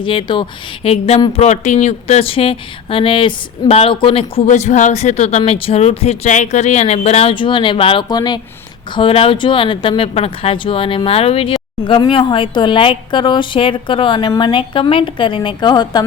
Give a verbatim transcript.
જે તો એકદમ પ્રોટીનયુક્ત છે અને બાળકોને ખૂબ જ ભાવશે, તો તમે જરૂરથી ટ્રાય કરી અને બનાવજો અને બાળકોને ખવડાવજો અને તમે પણ ખાજો। અને મારો વિડીયો ગમ્યો હોય તો લાઈક કરો, શેર કરો અને મને કમેન્ટ કરીને કહો તમે